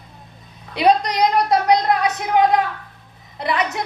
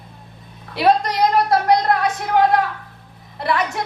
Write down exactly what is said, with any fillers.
ಇವತ್ತು ಏನೋ ತಮ್ಮೆಲ್ಲರ ಆಶೀರ್ವಾದ ರಾಜ್ಯದ